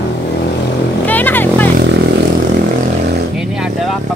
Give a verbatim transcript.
Kayaknya ada. Ini adalah